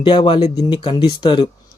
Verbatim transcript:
India వాళ్ళే దీన్ని ఖండిస్తారు.